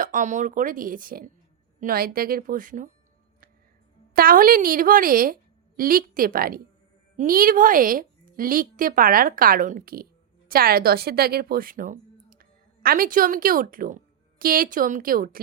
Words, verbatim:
অমর করে দিয়েছেন। নয় দাগের প্রশ্ন, তাহলে নির্ভরে লিখতে পারি, নির্ভয়ে লিখতে পারার কারণ কি? চার দশের দাগের প্রশ্ন, আমি চমকে উঠলুম, কে চমকে উঠলেন?